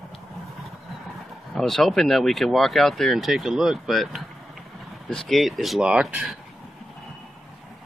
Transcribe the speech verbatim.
I was hoping that we could walk out there and take a look, but this gate is locked.